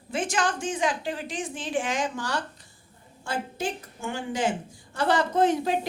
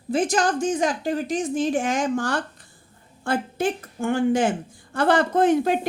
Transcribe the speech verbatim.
Which of these activities need a mark a tick on them? अब आपको इन पे